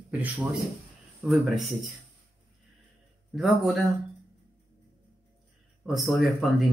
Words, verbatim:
пришлось выбросить. Два года в условиях пандемии.